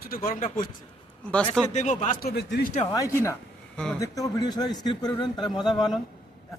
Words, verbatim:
শুধু গরমটা পড়ছে বাস্তব দেখবো বাস্তবে জিনিসটা হয় কিনা দেখতে হবে ভিডিও সবাই স্ক্রিপ্ট করে দেন তাহলে মজা বানান